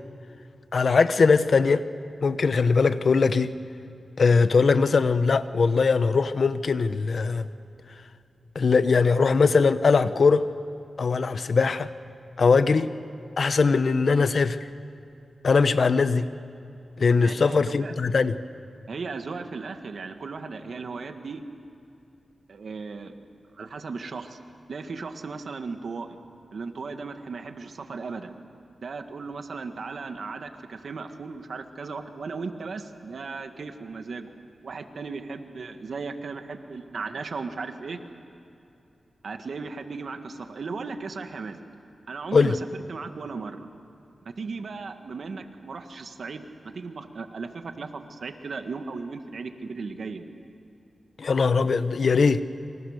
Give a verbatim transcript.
على عكس ناس تانية ممكن خلي بالك تقول لك ايه، آه تقول لك مثلا لا والله انا اروح ممكن ال ال- يعني اروح مثلا العب كوره او العب سباحه او اجري احسن من ان انا اسافر. انا مش مع الناس دي، لان هي السفر فيه أذواق. متعه تانية. هي أذواق في الآخر، يعني كل واحد هي الهوايات دي آه، على حسب الشخص. تلاقي في شخص مثلا انطوائي، الانطوائي ده ما تح- ما يحبش السفر ابدا. ده تقول له مثلا تعالى نقعدك في كافيه مقفول ومش عارف كذا واحد وانا وانت بس، ده كيفه ومزاجه. واحد تاني بيحب زيك كده، بيحب النعنشه ومش عارف ايه، هتلاقيه بيحب يجي معاك في السفر. اللي بقول لك ايه صحيح يا مازن، انا عمري قول ما لي. سافرت معاك ولا مره. ما تيجي بقى بما انك ما رحتش الصعيد، ما تيجي بخ- الففك لفه في الصعيد كده يوم او يومين في العيد الكبير اللي جاي ده. يا نهار ابيض، يا ريت.